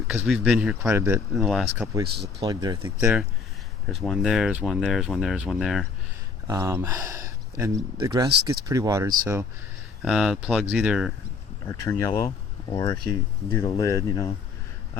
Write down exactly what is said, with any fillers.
because we've been here quite a bit in the last couple weeks. There's a plug there, I think there. There's one there, there's one there, there's one there, there's one there. Um, and the grass gets pretty watered, so uh, plugs either are turn yellow, or if you do the lid, you know,